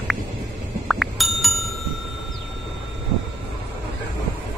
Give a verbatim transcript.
(no speech)